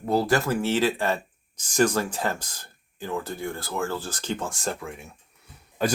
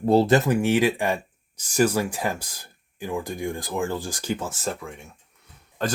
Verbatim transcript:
we'll definitely need it at sizzling temps in order to do this, or it'll just keep on separating.